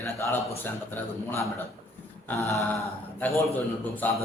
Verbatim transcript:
ஏன்னா காலபுருஷன்றதுல அது மூணாம் இடம். தகவல் தொழில்நுட்பம் சார்ந்த